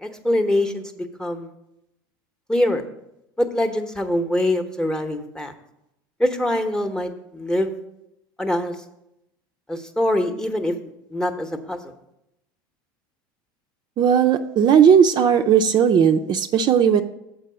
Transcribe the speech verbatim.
Explanations become clearer, but legends have a way of surviving facts. The triangle might live on as a story even if not as a puzzle. Well, legends are resilient, especially with